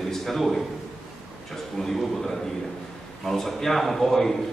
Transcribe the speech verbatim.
pescatori, ciascuno di voi potrà dire, ma lo sappiamo poi